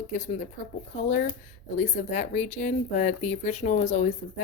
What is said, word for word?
gives me the purple color, at least of that region, but the original is always the best.